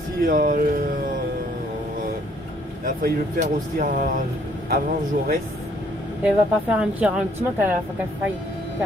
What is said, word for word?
Si euh, euh, elle a failli le faire aussi à, avant Jaurès. Elle va pas faire un petit ralentissement qu'elle a failli.